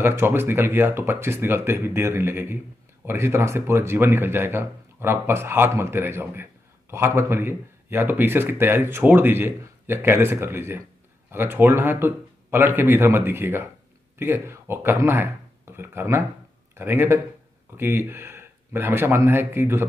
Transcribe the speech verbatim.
अगर चौबीस निकल गया तो पच्चीस निकलते हुए देर नहीं लगेगी और इसी तरह से पूरा जीवन निकल जाएगा और आप बस हाथ मलते रह जाओगे। तो हाथ मत मलिए, या तो पीसीएस की तैयारी छोड़ दीजिए या कायदे से कर लीजिए। अगर छोड़ना है तो पलट के भी इधर मत दिखिएगा, ठीक है। और करना है तो फिर करना करेंगे फिर, क्योंकि मेरा हमेशा मानना है कि जो